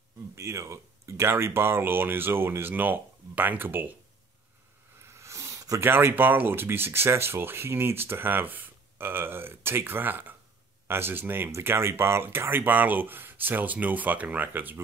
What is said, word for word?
you know, Gary Barlow on his own is not bankable. For Gary Barlow to be successful, he needs to have uh, Take That as his name. The Gary Barlow. Gary Barlow sells no fucking records.